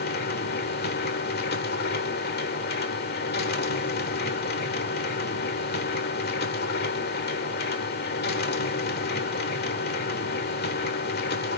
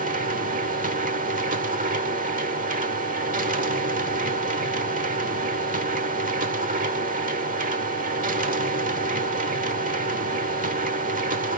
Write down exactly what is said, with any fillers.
(no speech)